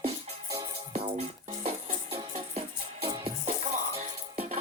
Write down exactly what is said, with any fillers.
(no speech)